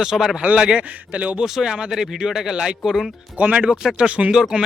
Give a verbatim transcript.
সবার ভালো লাগে তাহলে অবশ্যই আমাদের এই ভিডিওটাকে লাইক করুন, কমেন্ট বক্সে একটা সুন্দর কমেন্ট